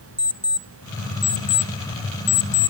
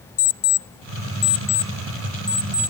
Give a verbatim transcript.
(no speech)